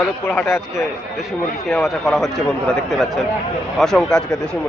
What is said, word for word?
মাধবপুর হাটে আজকে দেশি মুরগি কেনা বেচা করা হচ্ছে বন্ধুরা, দেখতে পাচ্ছেন অসংখ্য আজকে দেশি মুরগি